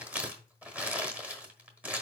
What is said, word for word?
(no speech)